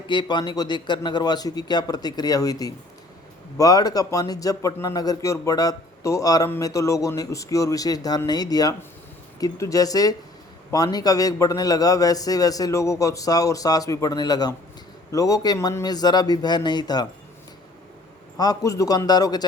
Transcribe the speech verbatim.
के पानी को देखकर नगरवासियों की क्या प्रतिक्रिया हुई थी? बाढ़ का पानी जब पटना नगर की ओर बढ़ा तो आरंभ में तो लोगों ने उसकी ओर विशेष ध्यान नहीं दिया, किंतु जैसे पानी का वेग बढ़ने लगा वैसे वैसे लोगों का उत्साह और साहस भी बढ़ने लगा। लोगों के मन में ज़रा भी भय नहीं था। हाँ, कुछ दुकानदारों के